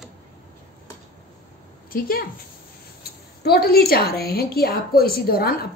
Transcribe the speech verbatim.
ठीक है, टोटली चाह रहे हैं कि आपको इसी दौरान